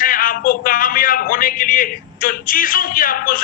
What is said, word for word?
आपको कामयाब होने के लिए जो चीजों की आपको